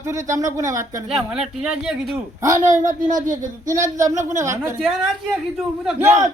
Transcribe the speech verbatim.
સુરી તમને કોને વાત કરી લે મને ટીનાજીએ કીધું હા ને એને ટીનાજીએ કીધું ટીનાજી તમને કોને વાત કરી મને ટીનાજીએ કીધું હું તો